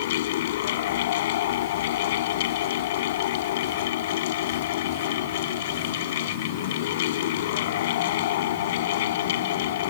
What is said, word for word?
(no speech)